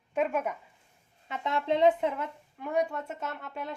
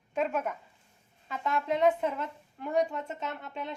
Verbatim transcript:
तर बघा, आता आपल्याला सर्वात महत्त्वाचं काम आपल्याला